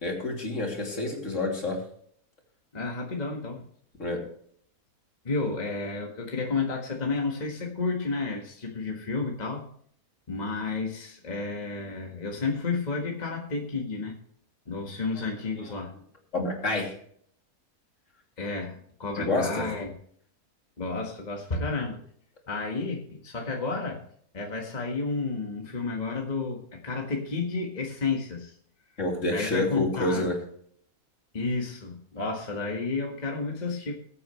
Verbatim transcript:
É curtinho, acho que é seis episódios só. Ah, rapidão, então. É. Viu? É, eu queria comentar com você também, eu não sei se você curte, né, esse tipo de filme e tal, mas é, eu sempre fui fã de Karate Kid, né? Dos filmes antigos lá. Cobra Kai. É, Você Cobra gosta? Kai, gosto, gosto pra caramba. Aí, só que agora é, vai sair um, um filme agora do é Karate Kid Essências. É o que Daí vai deixa com coisa, contar né? isso. Nossa, daí eu quero muito assistir.